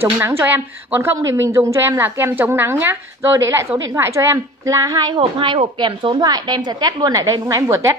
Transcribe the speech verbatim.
chống nắng cho em. Còn không thì mình dùng cho em là kem chống nắng nhá. Rồi để lại số điện thoại cho em là hai hộp, hai hộp kèm số điện thoại. Đây em sẽ test luôn này. Đây lúc nãy em vừa test